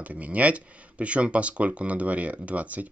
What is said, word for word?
менять. Причем, поскольку на дворе двадцать